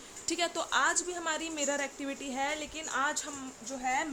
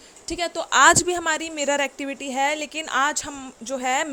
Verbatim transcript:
ठीक है। तो आज भी हमारी मिरर एक्टिविटी है, लेकिन आज हम जो है